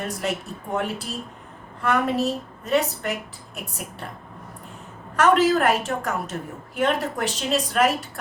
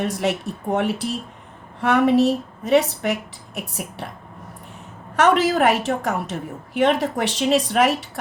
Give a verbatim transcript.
like equality, harmony, respect, et cetera. How do you write your counter view? Here the question is write